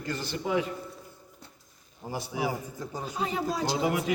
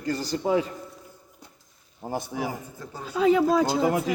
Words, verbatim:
І засипаєш, вона стає. А, це, це а я бачила.